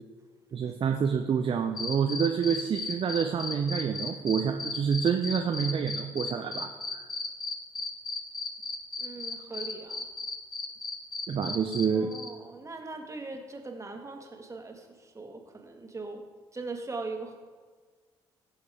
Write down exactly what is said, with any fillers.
就是三四十度这样子。我觉得这个细菌在这上面应该也能活下，就是真菌在上面应该也能活下来吧。嗯，合理啊。对吧？就是。哦，那那对于这个南方城市来说，可能就真的需要一个